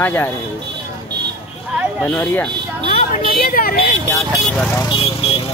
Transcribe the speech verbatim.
कहाँ जा रहे हैं? बनवरिया। हाँ बनवरिया जा रहे हैं। क्या करना बताओ।